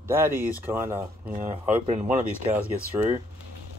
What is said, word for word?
Daddy's kind of, you know, hoping one of his cars gets through.